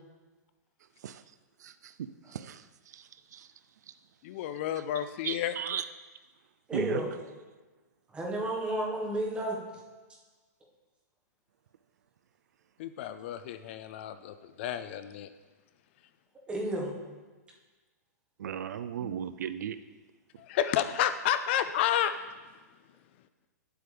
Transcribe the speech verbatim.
You want to rub on Sierra? Hell. And then I want one million dollars. He probably rub his hand out up and down your neck. Ew. No, I won't whoop your dick.